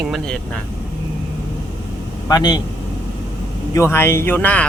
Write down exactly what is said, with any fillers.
มันเห็ดนะบ้านนี้อยู่ไฮอยู่หน้า